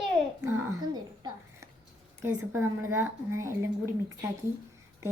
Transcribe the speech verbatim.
case ഇപ്പോൾ നമ്മളിതാ അങ്ങനെ എല്ലാം കൂടി മിക്സാക്കി